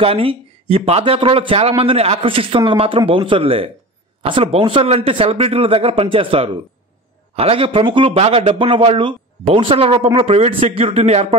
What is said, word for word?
కానీ ఈ పాదయాత్రలో చాలామందిని ఆకర్షిస్తున్నది మాత్రం బౌన్సర్లే. అసలు బౌన్సర్లు అంటే సెలబ్రిటీల దగ్గర పనిచేస్తారు. అలాగే ప్రముఖులు, బాగా డబ్బున్న వాళ్ళు బౌన్సర్ల రూపంలో ప్రైవేట్ సెక్యూరిటీని ఏర్పాటు